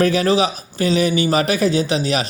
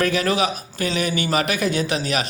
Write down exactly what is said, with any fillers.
အမေရိကန်တို့ကပင်လယ်နီမှာတိုက်ခိုက်ခြင်းတန်တရား